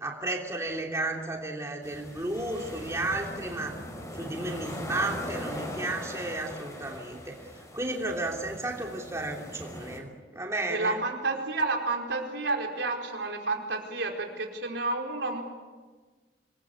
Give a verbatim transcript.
apprezzo l'eleganza del, del blu sugli altri, ma su di me mi sbatte, non mi piace assolutamente. Quindi proverò senz'altro questo arancione. Va bene? E la fantasia, la fantasia, le piacciono le fantasie, perché ce n'è uno